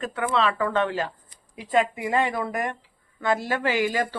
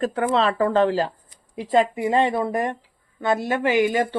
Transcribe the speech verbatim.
ഇത്ര വാട്ടം ഉണ്ടാവില്ല. ഈ ചട്ടിയിലായതുകൊണ്ട് നല്ല വെയിലെത്തും.